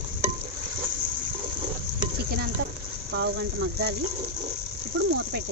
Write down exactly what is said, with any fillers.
Chicken అంతా పావు గంట మగ్గాలి. ఇప్పుడు మూత పెట్టే